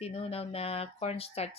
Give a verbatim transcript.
tinunaw na cornstarch